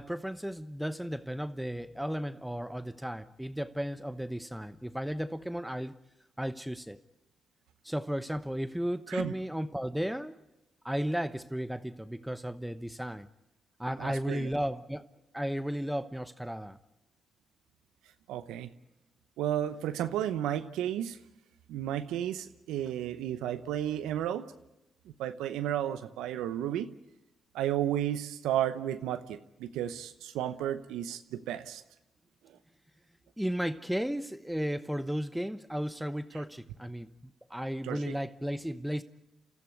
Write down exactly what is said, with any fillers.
Preferences doesn't depend of the element or, or the type. It depends of the design. If I like the Pokemon, I'll I'll choose it. So for example, if you tell me on Paldea, I like Spirit Gatito because of the design. And I really Aspirin. love I really love Meowscarada. Okay. Well, for example, in my case, in my case, eh, if I play Emerald, if I play Emerald or Sapphire or Ruby, I always start with Mudkip because Swampert is the best. In my case, uh, for those games, I will start with Torchic. I mean, I really Torchic. like Blazy Blaze.